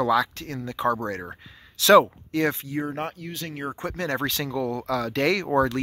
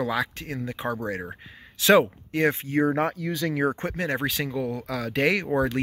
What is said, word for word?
locked in the carburetor. So if you're not using your equipment every single uh, day, or at least